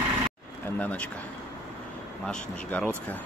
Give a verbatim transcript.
эн эночка наша, нижегородская.